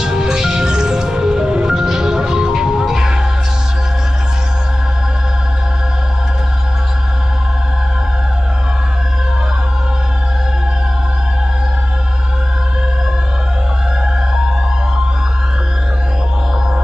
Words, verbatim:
(no speech)